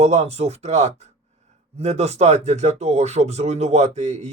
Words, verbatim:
балансу втрат недостатньо для того, щоб зруйнувати